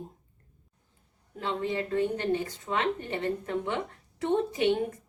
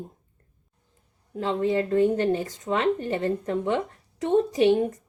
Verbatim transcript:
Now we are doing the next one, eleventh number. Two things